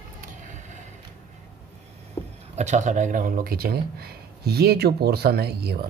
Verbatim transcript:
अच्छा सा डायग्राम हम लोग खींचेंगे। ये जो पोर्शन है ये वाला,